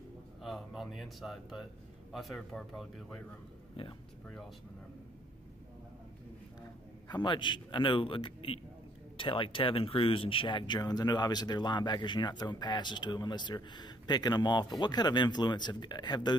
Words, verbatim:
um, on the inside, but my favorite part would probably be the weight room. Yeah. It's pretty awesome in there. How much, I know, like Tevin Cruz and Shaq Jones, I know obviously they're linebackers and you're not throwing passes to them unless they're picking them off, but what kind of influence have, have those